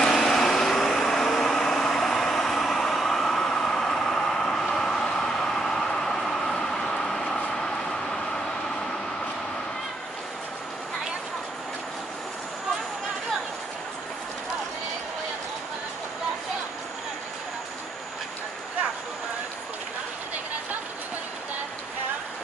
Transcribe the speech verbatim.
(no speech)